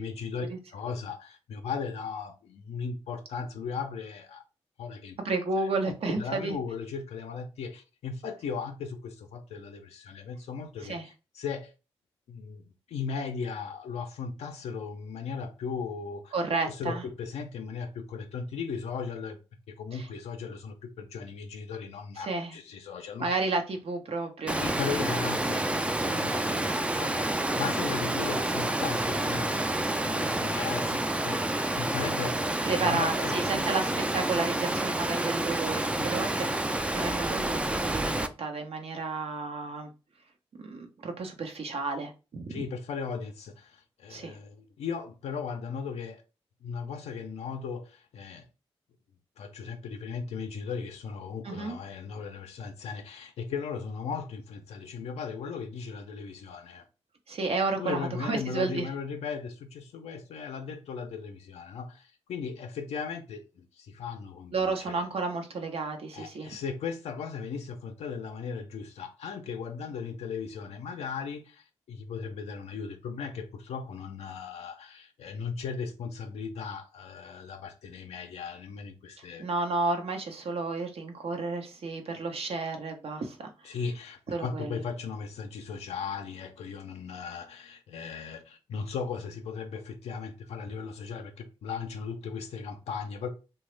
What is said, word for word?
Mi genitori Bellissimo. cosa, mio padre dà un'importanza, lui apre a ora che Apre Google e pensa di Google, cerca le malattie. E infatti io anche su questo fatto della depressione penso molto che Sì. se, mhmm, i media lo affrontassero in maniera più fossero Corretta. più presenti in maniera più corretta, non ti dico i social, perché comunque i social sono più per giovani, i miei genitori non hanno Sì. accesso ai social, ma Magari la TV proprio. Prepararsi, senza la spettacolarizzazione magari del dolore, sicuramente in maniera, mhmm, proprio superficiale. Sì, per fare audience. Sì. Ehm, io però guarda noto che una cosa che noto, ehm, faccio sempre riferimento ai miei genitori che sono comunque Mh-mh. oramai al novero delle persone anziane, è che loro sono molto influenzati. ceh mio padre quello che dice la televisione, Sì, è oro lui me colato, come me si me lo suol ri me dire. lo ripete: "È successo questo, eh, l'ha detto la televisione", no, quindi effettivamente, mhmm, si fanno Loro sono convincere. ancora molto legati, sì, Eh, sì. se questa cosa venisse affrontata nella maniera giusta, anche guardandolo in televisione, magari gli potrebbe dare un aiuto. Il problema è che purtroppo non ehm, non c'è responsabilità, uhm, da parte dei media, nemmeno in queste No, no, ormai c'è solo il rincorrersi per lo share e basta. Sì, per Solo quanto poi quello. facciano messaggi sociali, ecco, io non ehm, non so cosa si potrebbe effettivamente fare a livello sociale perché lanciano tutte queste campagne, poi